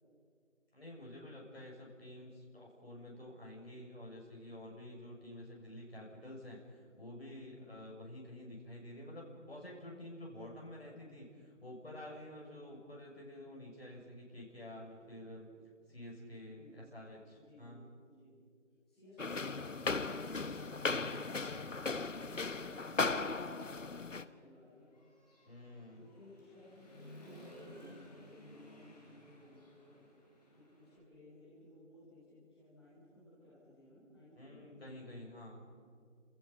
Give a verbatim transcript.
नहीं, मुझे भी लगता है ये सब टीम्स टॉप फोर में तो आएंगी ही, और जैसे कि और भी जो टीम जैसे दिल्ली कैपिटल्स हैं वो भी अ, वहीं कहीं दिखाई दे रही है। मतलब बहुत सारी जो टीम जो बॉटम में रहती थी वो ऊपर आ गई, और जो ऊपर रहते थे वो नीचे आ गए, जैसे कि केकेआर, फिर सी एस के, जी एस आर एच। जी हाँ। जी। सी एस के भी मतलब अ, अच्छा खेल रही है, मतलब अच्छा परफॉर्मेंस दिखा रही है। हम्म। लेकिन शायद इंजरी की वजह से शायद वो गिर गई थी पिछले दो मैचों में। क्योंकि उससे पहले इंजरी थी, वो बहुत तेज थे, शायद नाइन्थ नंबर पे आते थे, है ना, नाइन्थ पे। हम्म, कहीं कहीं हाँ।